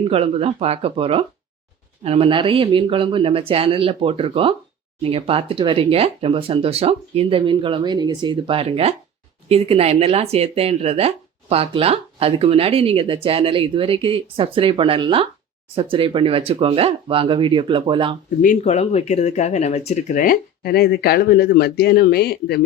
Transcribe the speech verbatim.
மீன் குழம்பு தான் பார்க்க போகிறோம். நம்ம நிறைய மீன் குழம்பு நம்ம சேனலில் போட்டிருக்கோம், நீங்கள் பார்த்துட்டு வரீங்க, ரொம்ப சந்தோஷம். இந்த மீன் குழம்பையும் நீங்கள் செய்து பாருங்கள். இதுக்கு நான் என்னெல்லாம் சேர்த்தேன்றதை பார்க்கலாம். அதுக்கு முன்னாடி நீங்கள் இந்த சேனலை இதுவரைக்கும் சப்ஸ்கிரைப் பண்ணலாம், சப்ஸ்கிரைப் பண்ணி வச்சுக்கோங்க. வாங்க வீடியோக்குள்ளே போகலாம். மீன் குழம்பு வைக்கிறதுக்காக நான் வச்சுருக்கிறேன். ஏன்னா இது கழுவுனது மத்தியானமே இந்த